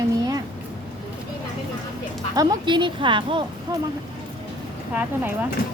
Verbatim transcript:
อันนี้เออเมื่อกี้นี่ขาเขาเข้ามาขาตัวไหนวะ